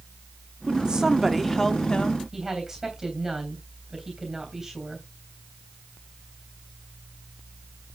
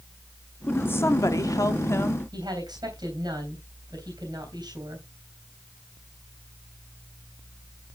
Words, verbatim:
Wouldn't somebody help him? He had expected none, but he could not be sure.